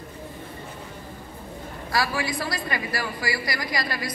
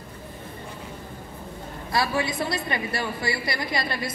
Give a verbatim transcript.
A abolição da escravidão foi um tema que atravessou